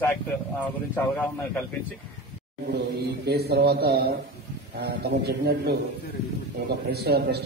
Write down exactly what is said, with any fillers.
act గురించి అవగాహన కల్పించి ఇప్పుడు ఈ కేసు తర్వాత తమకు చెప్పినట్లు ఒక ప్రెస్